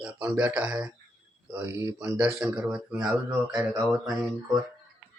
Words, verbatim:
ત્યાં પણ બેઠા છે તો એ પણ દર્શન કરવા તમે આવજો ક્યારેક આવો તો અહીં કોર